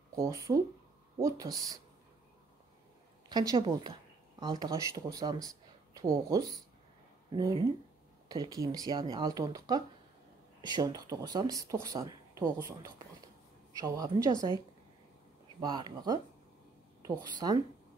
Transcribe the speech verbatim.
қосу отыз. Қанша болды? алтыға үшті қосамыз. тоғыз, нөл, тіркейміз. Яғни алты ондыққа үш ондықты қосамыз. тоқсан. тоғыз ондық болды. Жауабын жазайық. Барлығы тоқсан